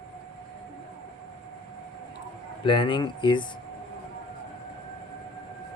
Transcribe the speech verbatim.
Planning is